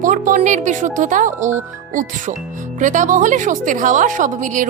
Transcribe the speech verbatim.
উপর পণ্যের বিশুদ্ধতা ও উৎস, ক্রেতা মহলে স্বস্তির হাওয়া, সব মিলিয়ে